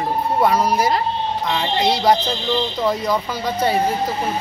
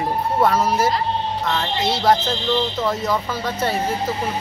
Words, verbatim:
খুব আনন্দের। আর এই বাচ্চাগুলো তো ওই অরফান বাচ্চা, এদের তো কোনো